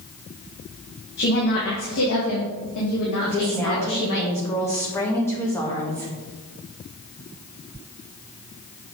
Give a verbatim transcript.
She had not asked it of him, and he would not take that what she might. The girl sprang into his arms.